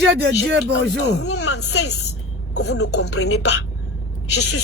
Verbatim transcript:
Dieu de Dieu, bonjour. Woman says que vous ne comprenez pas. Je suis